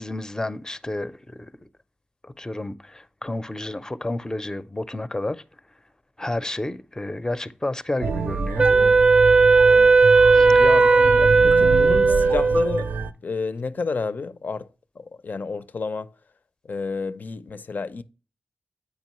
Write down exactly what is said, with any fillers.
dizimizden işte e, atıyorum kamuflajı, kamuflajı botuna kadar her şey e, gerçekten asker gibi görünüyor. Ya peki bunun silahları e, ne kadar abi? Art, yani ortalama e, bir mesela